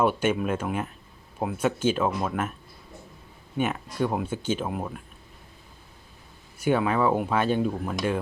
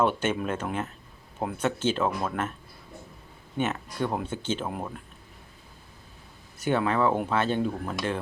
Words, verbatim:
เข้าเต็มเลยตรงเนี้ยผมสกิดออกหมดนะเนี่ยคือผมสกิดออกหมดเชื่อไหมว่าองค์พระยังอยู่เหมือนเดิม